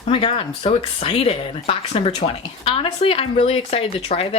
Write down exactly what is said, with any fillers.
Oh my god, I'm so excited. Box number twenty. Honestly, I'm really excited to try this.